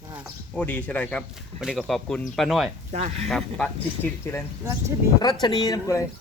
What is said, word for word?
โอ้ดีใช่ไหมครับวันนี้ก็ขอบคุณป้าน้อยครับป้าชื่อชื่ออะไรรัชนีรัชนีนะคุณอะไร